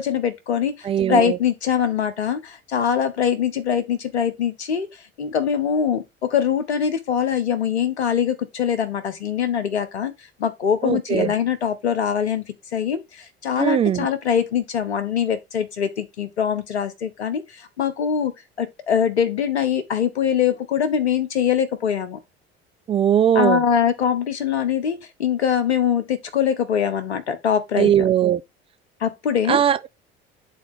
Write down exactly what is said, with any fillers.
ఆలోచన పెట్టుకొని అయ్యో! ప్రయత్నించామనమాట. చాలా ప్రయత్నించి, ప్రయత్నించి, ప్రయత్నించి ఇంకా మేము ఒక రూట్ అనేది ఫాలో అయ్యాము. ఏం ఖాళీగా కూర్చోలేదనమాట. సీనియర్‌ని అడిగాక మాకు కోపమొచ్చి ఓకే. ఎలా అయినా టాప్‌లో రావాలి అని ఫిక్స్ అయ్యి చాలా అంటే హ్మ్. చాలా ప్రయత్నించాము. అన్ని వెబ్‌సైట్స్ వెతికి, ప్రాంప్ట్స్ రాస్తే కానీ మాకు అట్ ఆహ్, డెడ్ ఎండ్ అయ్యి అయిపోయే లోపు కూడా మేమేం చేయలేకపోయాము. ఆ ఓహ్! కాంపిటీషన్‌లో అనేది ఇంకా మేము తెచ్చుకోలేకపోయామనమాట టాప్ ప్రైజ్. అయ్యో! అప్పుడే ఆహ్